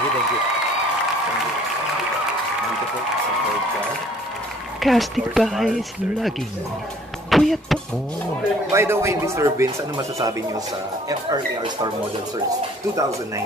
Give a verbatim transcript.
Casting Bahay is laging puyat pa mo. By the way, Mister Vince, ano masasabi niyo sa F R A R Star Model Search twenty nineteen?